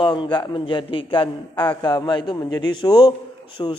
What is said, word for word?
Allah enggak menjadikan agama itu menjadi su, susah.